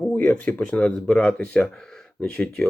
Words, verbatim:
Всі починають збиратися, значить,